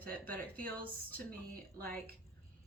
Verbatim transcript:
it, but it feels to me like